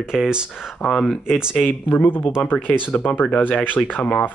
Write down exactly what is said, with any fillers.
case. Um, it's a removable bumper case, so the bumper does actually come off